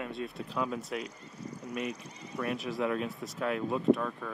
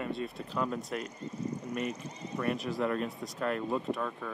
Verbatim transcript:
Sometimes you have to compensate and make branches that are against the sky look darker.